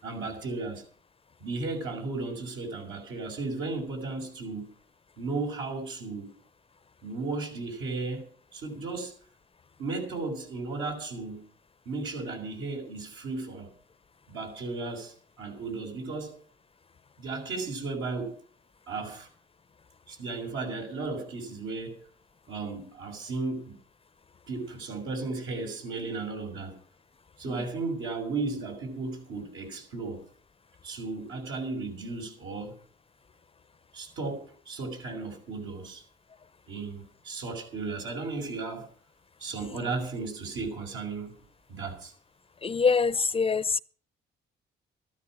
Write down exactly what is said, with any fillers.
and bacteria. The hair can hold on to sweat and bacteria. So it's very important to know how to wash the hair. So just methods in order to make sure that the hair is free from bacteria and odors, because there are cases whereby I've there are in fact there are a lot of cases where um I've seen peop some person's hair smelling and all of that. So I think there are ways that people could explore to actually reduce or stop such kind of odors in such areas. I don't know if you have some other things to say concerning that. Yes, yes.